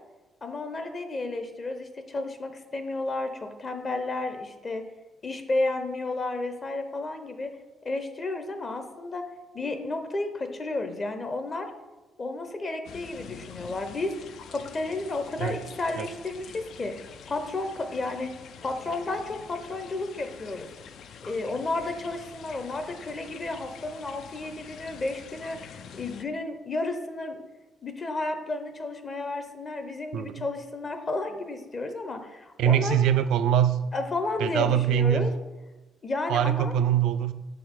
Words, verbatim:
Ama onları ne diye eleştiriyoruz? İşte çalışmak istemiyorlar, çok tembeller, işte iş beğenmiyorlar vesaire falan gibi eleştiriyoruz ama aslında bir noktayı kaçırıyoruz. Yani onlar olması gerektiği gibi düşünüyorlar. Biz kapitalizmi o kadar içselleştirmişiz ki patron yani patrondan çok patronculuk yapıyoruz. Ee, onlar da çalışsınlar, onlar da köle gibi haftanın altı yedi günü, beş günü, e, günün yarısını bütün hayatlarını çalışmaya versinler, bizim gibi çalışsınlar falan gibi istiyoruz ama Emeksiz onlar yemek olmaz. e, falan diye Bedava peynir, düşünüyoruz. Yani fare ama kapanında olur.